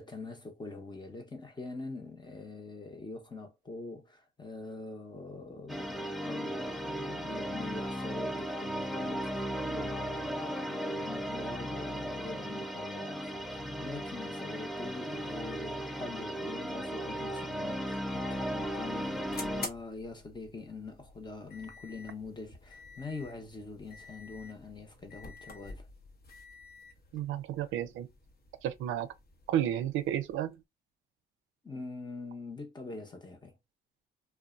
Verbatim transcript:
تماسك الهوية، لكن أحيانا آه، يخنق آه، أو يعني يحصل يعني لكن يا صديقي آه، قبل التواصل الاجتماعي يا صديقي أن نأخذ من كل نموذج ما يعزز الإنسان دون أن يفقده التوازن. نعم صديقي ياسين، أتفق معك. قل لي، هل لديك أي سؤال؟ مم، بالطبع يا صديقي.